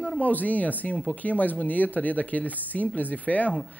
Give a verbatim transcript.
normalzinha, assim, um pouquinho mais bonito ali, daquele simples de ferro,